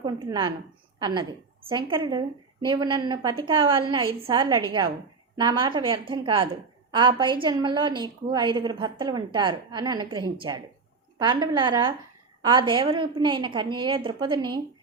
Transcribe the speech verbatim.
అనుకుంటున్నాను అన్నది. శంకరుడు, నీవు నన్ను పతి కావాలని ఐదు సార్లు అడిగావు. నా మాట వ్యర్థం కాదు. ఆ పై జన్మలో నీకు ఐదుగురు భర్తలు ఉంటారు అని అనుగ్రహించాడు. పాండవులారా, ఆ దేవరూపిణి అయిన కన్యయే ద్రుపదుని